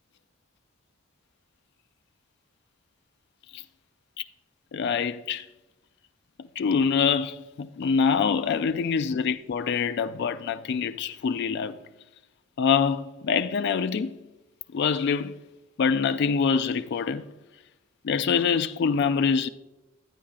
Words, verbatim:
Right. True. No, now everything is recorded, uh, but nothing it's fully lived. Uh, back then everything was lived, but nothing was recorded. That's why the school memories